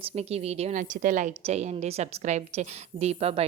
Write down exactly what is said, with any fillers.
మీకు ఈ వీడియో నచ్చితే లైక్ చేయండి, సబ్స్క్రైబ్ చే దీపా బై